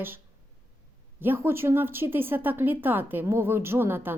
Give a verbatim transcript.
Я хочу навчитися так літати, мовив Джонатан.